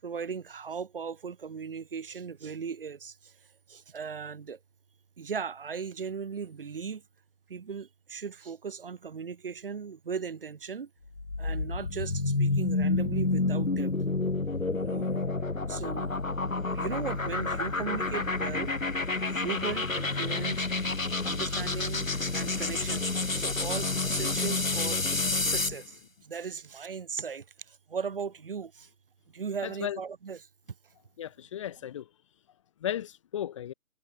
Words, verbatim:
providing how powerful communication really is. And yeah, I genuinely believe people should focus on communication with intention and not just speaking randomly without depth. So, you know what? When you communicate well, you build influence, understanding, and connection. So, all essential for success. That is my insight. What about you? Do you have That's any well, part of this? yeah, for sure. Yes, I do. Well spoke, I guess.